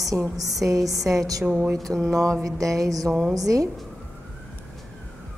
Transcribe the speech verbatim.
cinco, seis, sete, oito, nove, dez, onze,